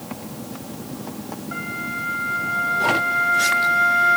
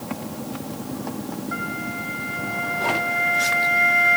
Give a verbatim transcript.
(no speech)